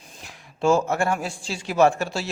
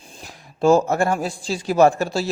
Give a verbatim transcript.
तो अगर हम इस चीज़ की बात करें तो ये